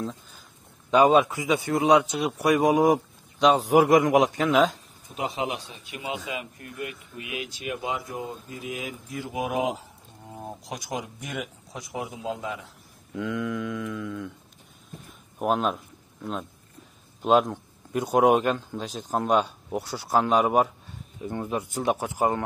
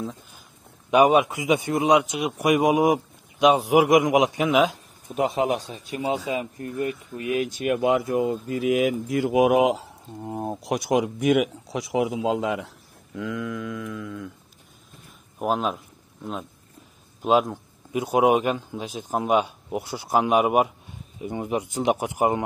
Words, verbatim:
Daha var kuzda figurlar çıkıp koyup olup daha zor görünüp alatken da. Xudo xolasa kim olsa ham kuyvet bu yenchiga bor jo'i bir yen, bir qora, qo'chqor, bir qo'chqorning bolalari. Hmm. Tuğanlar, bunlar bularning bir qora ekan, bunday aytganda o'xshash qanlari bor. O'zingizlar jilda qo'chqorlar